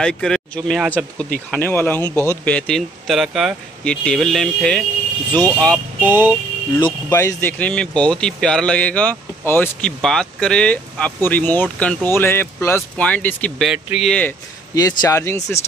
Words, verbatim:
Like करें। जो मैं आज आपको दिखाने वाला हूँ बहुत बेहतरीन तरह का ये टेबल लैंप है, जो आपको लुक वाइज देखने में बहुत ही प्यारा लगेगा। और इसकी बात करें, आपको रिमोट कंट्रोल है, प्लस पॉइंट इसकी बैटरी है, ये चार्जिंग सिस्टम